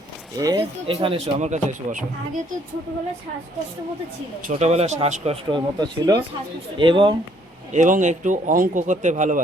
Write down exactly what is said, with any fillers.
এ এখানে এসো, আমার কাছে এসে বসো। আগে তো ছোটবেলায় শ্বাসকষ্ট মতো ছিল, ছোটবেলায় শ্বাসকষ্ট মতো ছিল এবং এবং একটু অঙ্ক করতে ভালোবাসে।